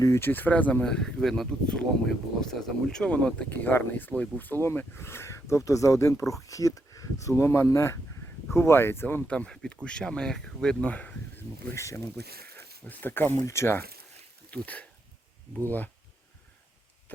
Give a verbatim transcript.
Полюючись фрезами, видно, тут соломою було все замульчовано, такий гарний слой був соломи. Тобто за один прохід солома не ховається. Вон там під кущами, як видно, ближче, мабуть, ось така мульча тут була.